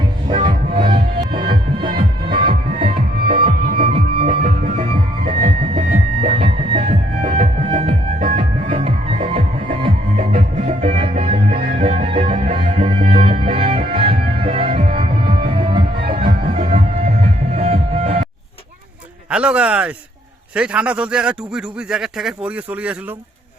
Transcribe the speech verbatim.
Hello guys, সেই ঠান্ডা চলছে, একটা টুপি টুপি জ্যাকেট ট্যাকেট পরিয়ে চলে গেছিলাম।